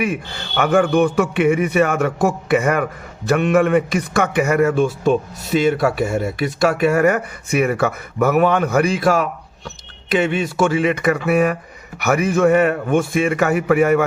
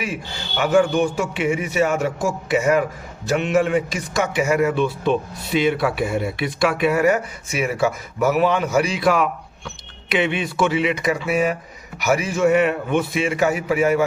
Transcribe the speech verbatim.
अगर दोस्तों कहरी से याद रखो, कहर जंगल में किसका कहर है दोस्तों? शेर का कहर है। किसका कहर है? शेर का। भगवान हरि का के भी इसको रिलेट करते हैं। हरि जो है वो शेर का ही पर्यायवाची